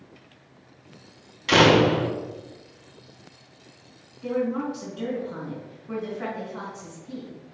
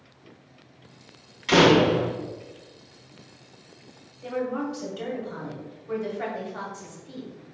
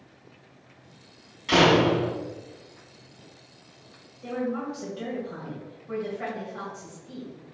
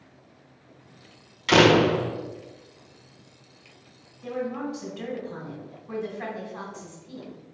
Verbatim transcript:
There were marks of dirt upon it, where the friendly foxes peed.